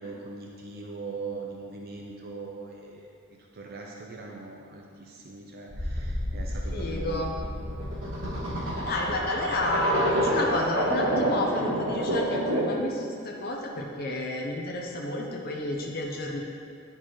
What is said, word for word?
cognitivo, di movimento e di tutto il resto tirano altissimi, cioè è stato figo. Dai, guarda, allora faccio una cosa, un attimo fare un po' di ricerca anche per me su queste cose perché mi interessa molto e poi ci riaggiorniamo.